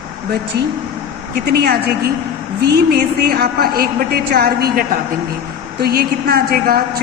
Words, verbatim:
बची कितनी आ जाएगी, v में से आप एक बटे चार वी घटा देंगे तो ये कितना आ जाएगा